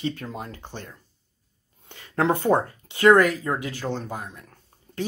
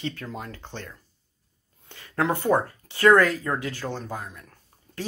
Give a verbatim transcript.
keep your mind clear. Number four, curate your digital environment. Be